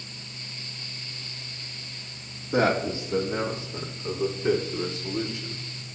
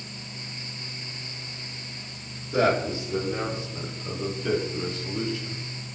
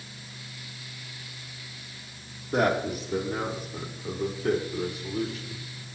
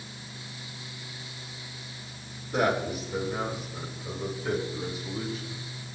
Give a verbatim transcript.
That is the announcement of a fifth resolution.